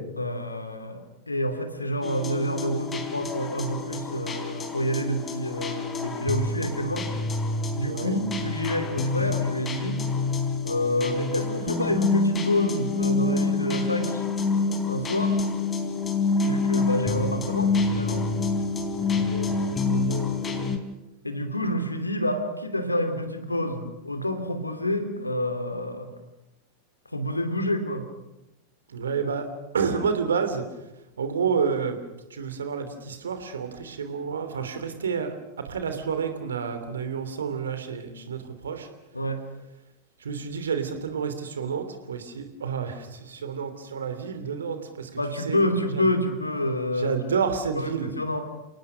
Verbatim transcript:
Heu et en fait, c'est genre, heu, on avait un lotissement en vacances, heu, quand il y avait des petits, heu, des petits hôtels à l'époque. Du coup, ce qui fait qu'on est allé à Tahiti. Heu, donc en fait, comme on avait fait une petite pause, heu, dans la ville de Tahiti, en soi, du coup, bah, il y avait un un petit resort. Et du coup, je me suis dit: «Bah, quitte à faire une petite pause, autant proposer, heu, proposer de bouger, quoi». Ouais, bah, moi de base, en gros, euh, si tu veux savoir la petite histoire, je suis rentré chez moi, enfin, je suis resté euh, après la soirée qu'on a, qu'on a eue ensemble là chez, chez notre proche. Ouais. Je me suis dit que j'allais certainement rester sur Nantes pour essayer. Ah, sur Nantes, sur la ville de Nantes, parce que Bah, tu tu sais, peux, tu peux, tu peux, heu, j'adore cette tu peux ville. le dire, hein.